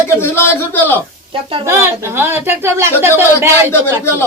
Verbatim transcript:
एक सौ रुपया लो ट्रैक्टर वाला हां ट्रैक्टर वाला दे रुपया लो